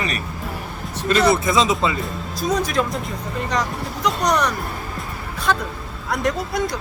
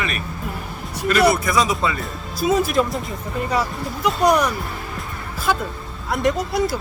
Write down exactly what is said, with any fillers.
빨리. 그리고 계산도 빨리 해. 주문 줄이 엄청 길었어. 그러니까 근데 무조건 카드 안 되고 현금.